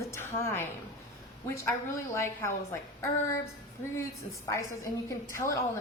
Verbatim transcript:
thyme, which I really like how it was like herbs, fruits, and spices, and you can tell it all in the